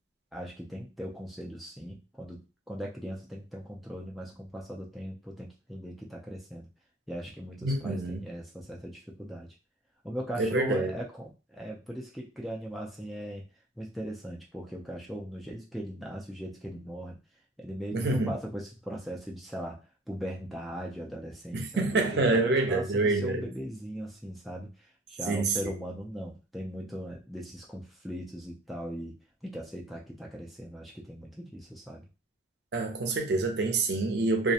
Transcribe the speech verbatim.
Acho que tem que ter o conselho sim. Quando, quando é criança tem que ter um controle, mas com o passar do tempo tem que entender que está crescendo. E acho que muitos pais têm Uhum. essa certa dificuldade. O meu É cachorro é, verdade. com, é por isso que criar animal assim é muito interessante, porque o cachorro, no jeito que ele nasce, o jeito que ele morre, ele meio que não passa por esse processo de, sei lá, puberdade, adolescência. Ele É meio que verdade, nasce é ele ser um verdade. bebezinho assim, sabe? Já o Sim, ser sim. humano não. Tem muito né, desses conflitos e tal, e tem que aceitar que tá crescendo. Acho que tem muito disso, sabe? Ah, com certeza tem sim. E eu